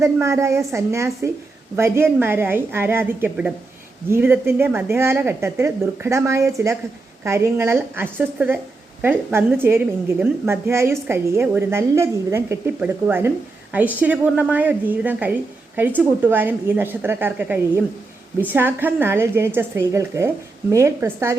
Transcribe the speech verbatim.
ന്മാരായ സന്യാസി വര്യന്മാരായി ആരാധിക്കപ്പെടും. ജീവിതത്തിന്റെ മധ്യകാലഘട്ടത്തിൽ ദുർഘടമായ ചില കാര്യങ്ങളാൽ അസ്വസ്ഥതകൾ വന്നു ചേരുമെങ്കിലും മധ്യായുസ് കഴിയെ ഒരു നല്ല ജീവിതം കെട്ടിപ്പടുക്കുവാനും ഐശ്വര്യപൂർണമായ ഒരു ജീവിതം കഴി കഴിച്ചുകൂട്ടുവാനും ഈ നക്ഷത്രക്കാർക്ക് കഴിയും. വിശാഖം നാളിൽ ജനിച്ച സ്ത്രീകൾക്ക് മേൽ പ്രസ്താവി